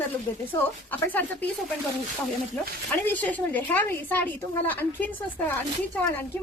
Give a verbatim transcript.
Look देते. So आपण साडीचा पीस ओपन करून पाहूया म्हटलं. आणि विशेष म्हणजे ह्यावेळी साडी तुम्हाला आणखीन स्वस्त, आणखी छान, आणखी